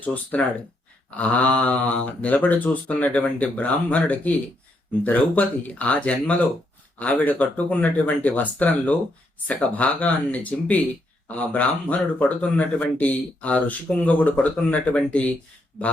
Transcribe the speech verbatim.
చూస్తున్నాడు. ఆ నిలబడి చూస్తున్నటువంటి బ్రాహ్మణుడికి ద్రౌపది ఆ జన్మలో ఆవిడ కట్టుకున్నటువంటి వస్త్రంలో సగ భాగాన్ని చింపి ఆ బ్రాహ్మణుడు పడుతున్నటువంటి ఆ ఋషిపుంగవుడు పడుతున్నటువంటి